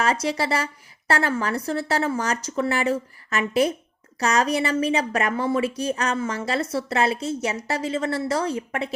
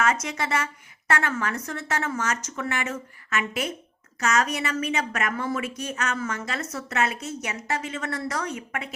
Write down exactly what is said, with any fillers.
రాజే కదా తన మనసును తను మార్చుకున్నాడు. అంటే కావ్య నమ్మిన బ్రహ్మముడికి ఆ మంగళసూత్రాలకి ఎంత విలువనుందో ఇప్పటికే